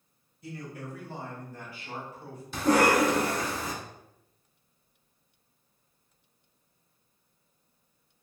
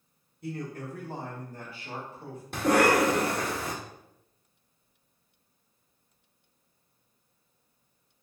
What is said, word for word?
He knew every line in that sharp profile.